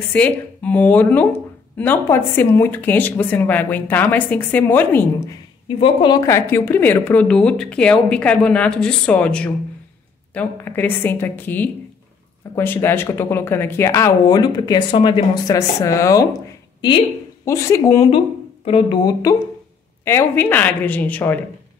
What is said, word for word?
ser morno, não pode ser muito quente, que você não vai aguentar, mas tem que ser morninho. E vou colocar aqui o primeiro produto, que é o bicarbonato de sódio. Então, acrescento aqui a quantidade que eu tô colocando aqui a olho, porque é só uma demonstração. E o segundo produto é o vinagre, gente, olha.